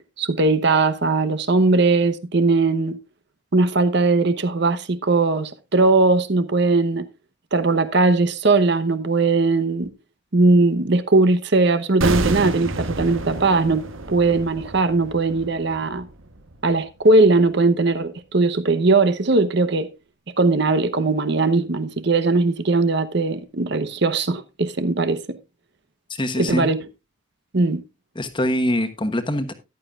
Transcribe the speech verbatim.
supeditadas a los hombres, tienen una falta de derechos básicos atroz, no pueden estar por la calle solas, no pueden mm, descubrirse absolutamente nada, tienen que estar totalmente tapadas, no pueden manejar, no pueden ir a la, a la escuela, no pueden tener estudios superiores. Eso creo que es condenable como humanidad misma, ni siquiera, ya no es ni siquiera un debate religioso, ese me parece. Sí, sí, ¿Qué te sí. parece? Mm, Estoy completamente